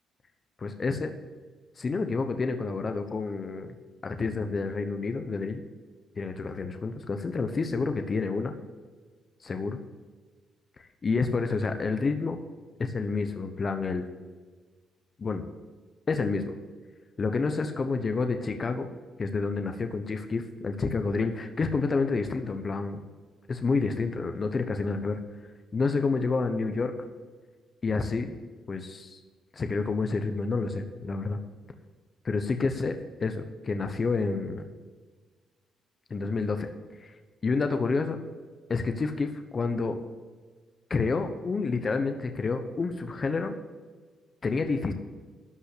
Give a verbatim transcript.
Pues ese, si no me equivoco, tiene colaborado con artistas del Reino Unido, de Drill. Tienen hecho canciones juntos. Con Central C seguro que tiene una, seguro. Y es por eso, o sea, el ritmo es el mismo, en plan, el... Bueno, es el mismo. Lo que no sé es cómo llegó de Chicago, que es de donde nació con Chief Keef, el Chicago Drill, que es completamente distinto, en plan, es muy distinto, no tiene casi nada que ver. No sé cómo llegó a New York y así, pues, se creó como ese ritmo, no lo sé, la verdad. Pero sí que sé eso, que nació en, en dos mil doce. Y un dato curioso es que Chief Keef, cuando creó un, literalmente creó un subgénero, tenía dieciséis.